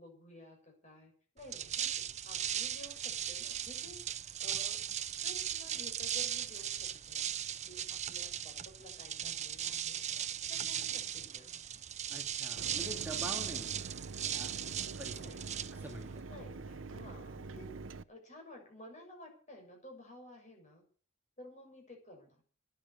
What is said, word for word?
बघूया का काय? नाही, नाही. ठीक आहे. मी देऊ शकते ना. म्हणजे अ, प्रश्न घेता जर मी देऊ शकते, की आपल्या लॅपटॉपला काय झालेलं आहे, तर मग नक्कीच देऊ. अच्छा, म्हणजे दबाव नाही या परिस्थितीत असं म्हणताय. नाही. हां. अ, छान वाट मनाला वाटतंय ना, तो भाव आहे ना, तर मग मी ते करणार.